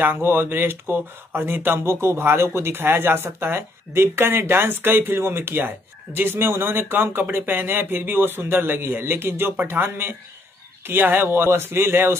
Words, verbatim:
टांगों और ब्रेस्ट को और नितंबों को उभारों को दिखाया जा सकता है। दीपिका ने डांस कई फिल्मों में किया है जिसमें उन्होंने कम कपड़े पहने हैं फिर भी वो सुंदर लगी है, लेकिन जो पठान में किया है वो अश्लील है।